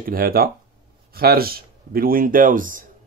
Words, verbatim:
بالشكل هذا، خارج بالويندوز